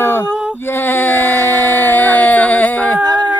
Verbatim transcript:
Yay!